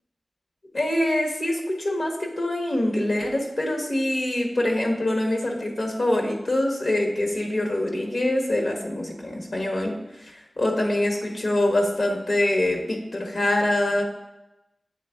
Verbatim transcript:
Eh, sí escucho más que todo en inglés, pero sí, por ejemplo, uno de mis artistas favoritos, eh, que es Silvio Rodríguez, él hace música en español. O también escucho bastante Víctor Jara.